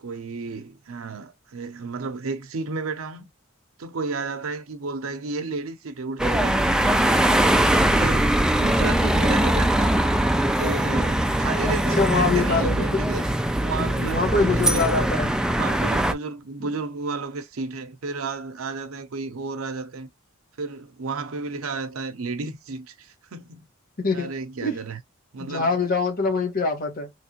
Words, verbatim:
कोई अ, ए, मतलब एक सीट में बैठा हूँ, तो कोई आ जाता है कि बोलता है कि ये लेडीज सीट है, उठ जाओ। अच्छा, वहाँ भी बात करते हैं, वहाँ कोई बुजुर्ग आ जाता है। बुजुर्ग बुजुर्ग वालों की सीट है, फिर आ, आ जाते हैं, कोई और आ जाते हैं, फिर वहां पे भी लिखा रहता है लेडीज सीट। अरे क्या कर रहे हैं, मतलब जहाँ भी जाओ मतलब वहीं पे आफत है।